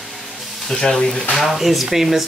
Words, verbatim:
So should I leave it now? His famous